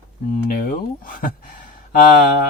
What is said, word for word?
No. uh,